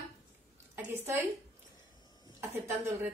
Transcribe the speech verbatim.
Aquí estoy, aceptando el reto.